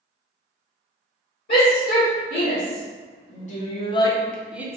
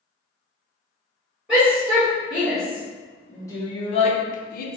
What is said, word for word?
Mister Penis, do you like pizza?